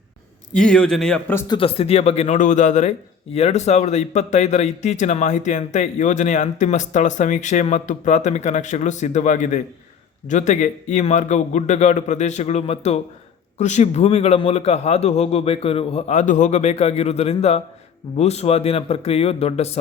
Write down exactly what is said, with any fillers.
ಈ ಯೋಜನೆಯ ಪ್ರಸ್ತುತ ಸ್ಥಿತಿಯ ಬಗ್ಗೆ ನೋಡುವುದಾದರೆ ಎರಡು ಸಾವಿರದ ಇಪ್ಪತ್ತೈದರ ಇತ್ತೀಚಿನ ಮಾಹಿತಿಯಂತೆ ಯೋಜನೆಯ ಅಂತಿಮ ಸ್ಥಳ ಸಮೀಕ್ಷೆ ಮತ್ತು ಪ್ರಾಥಮಿಕ ನಕ್ಷೆಗಳು ಸಿದ್ಧವಾಗಿದೆ. ಜೊತೆಗೆ ಈ ಮಾರ್ಗವು ಗುಡ್ಡಗಾಡು ಪ್ರದೇಶಗಳು ಮತ್ತು ಕೃಷಿ ಭೂಮಿಗಳ ಮೂಲಕ ಹಾದು ಹೋಗಬೇಕು ಹಾದು ಹೋಗಬೇಕಾಗಿರುವುದರಿಂದ ಭೂಸ್ವಾಧೀನ ಪ್ರಕ್ರಿಯೆಯು ದೊಡ್ಡ